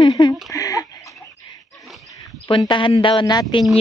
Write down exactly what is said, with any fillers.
Puntahan daw natin